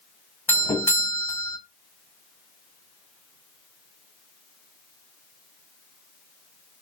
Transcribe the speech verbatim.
(no speech)